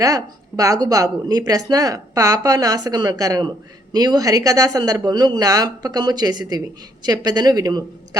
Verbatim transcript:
బాగు బాగు నీ ప్రశ్న పాపనాశకరము. నీవు హరికథా సందర్భమును జ్ఞాపకము చేసితివి, చెప్పెదను వినుము.